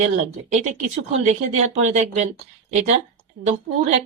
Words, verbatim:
তেল লাগবে। এটা কিছুক্ষণ রেখে দেওয়ার পরে দেখবেন এটা একদম পুরো